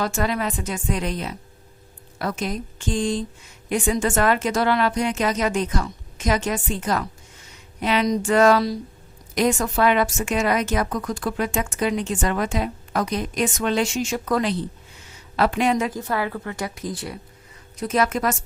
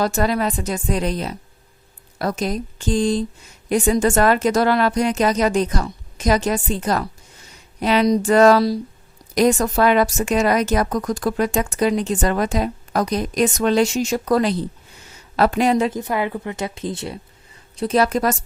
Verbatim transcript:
बहुत सारे मैसेजेस दे रही है ओके okay, कि इस इंतज़ार के दौरान आपने क्या क्या देखा, क्या क्या सीखा। एंड एस ऑफ फायर आपसे कह रहा है कि आपको खुद को प्रोटेक्ट करने की ज़रूरत है ओके okay, इस रिलेशनशिप को नहीं, अपने अंदर की फायर को प्रोटेक्ट कीजिए क्योंकि आपके पास